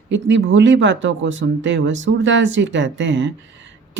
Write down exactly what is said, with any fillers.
इतनी भोली बातों को सुनते हुए सूरदास जी कहते हैं